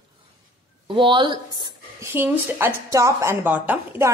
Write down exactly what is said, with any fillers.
walls hinged at top and bottom.